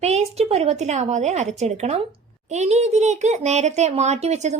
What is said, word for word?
Paste പരുവത്തിലാവാതെ അരച്ചെടുക്കണം. ഇനി ഇതിലേക്ക് നേരത്തെ മാറ്റിവെച്ചത്